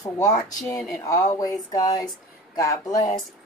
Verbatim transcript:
for watching, and always, guys, God bless.